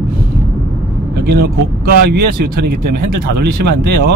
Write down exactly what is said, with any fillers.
여기는 고가 유에스 유턴이기 때문에 핸들 다 돌리시면 안 돼요.